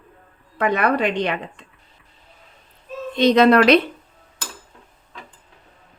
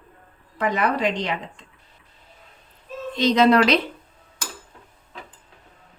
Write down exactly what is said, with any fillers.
Pulao ready ಆಗುತ್ತೆ. ಈಗ ನೋಡಿ